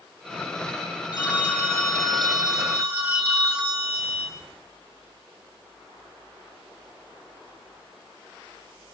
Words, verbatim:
(no speech)